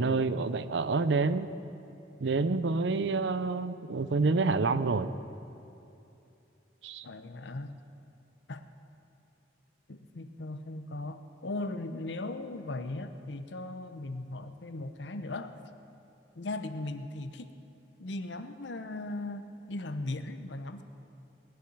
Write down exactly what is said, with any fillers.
nơi mà bạn ở đến đến với uh, đến với Hạ Long rồi. Xoáy đã Victor không có. Ô, nếu vậy á, thì cho mình hỏi thêm một cái nữa. Gia đình mình thì thích đi ngắm uh, đi làm biển và ngắm